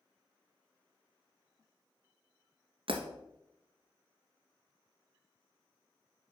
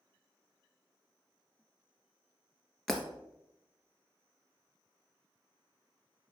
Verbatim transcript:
(no speech)